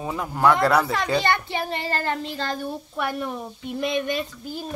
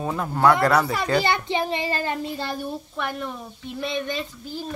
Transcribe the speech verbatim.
unas más Yo grandes no sabía que quién era la amiga Luz cuando primera vez vino.